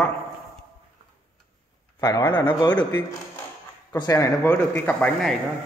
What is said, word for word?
Phải nói là nó vớ được cái con xe này, nó vớ được cái cặp bánh này nữa.